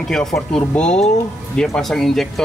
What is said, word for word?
K O empat Turbo dia pasang injektor